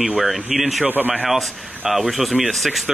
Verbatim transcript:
anywhere, and he didn't show up at my house. Uh, we were supposed to meet at six thirty.